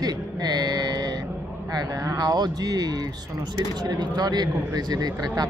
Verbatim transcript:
Sì, eh, a oggi sono sedici le vittorie, comprese le tre tappe